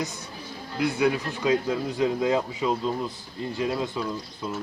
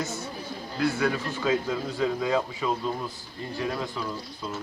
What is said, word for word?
Biz de nüfus kayıtlarının üzerinde yapmış olduğumuz inceleme sonunda